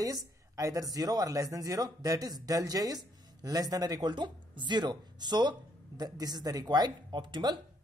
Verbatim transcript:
is either zero or less than zero, that is del J is less than or equal to zero. So th this is the required optimal